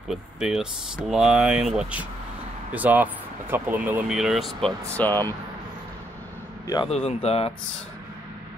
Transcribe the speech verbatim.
with this line, which is off a couple of millimeters, but um, yeah, other than that,